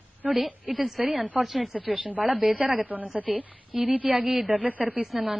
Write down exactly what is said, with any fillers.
ನೋಡಿ, it is very unfortunate situation. ಬಹಳ ಬೇಜಾರಾಗುತ್ತೆ ಒಂದೊಂದ್ಸತಿ ಈ ರೀತಿಯಾಗಿ ಡ್ರಗ್ಲೆಸ್ ಥೆರಪೀಸ್ ನಾನು